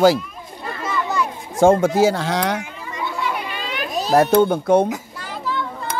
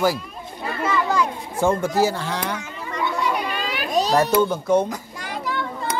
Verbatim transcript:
Vinh Sông bật tiên à ha Đại tu bằng công